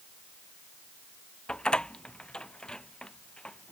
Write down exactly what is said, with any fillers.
(no speech)